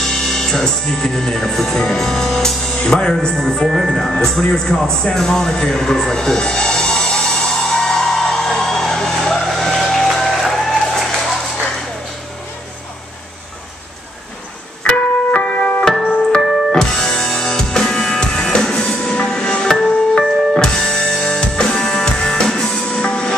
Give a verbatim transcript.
Try to sneak it in there if we can. You might have heard this one before, maybe not. This one here is called Santa Monica, and it goes like this.